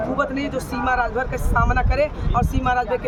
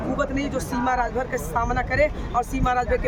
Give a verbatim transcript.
कुवत नहीं जो सीमा राजभर का सामना करे और सीमा राजभर के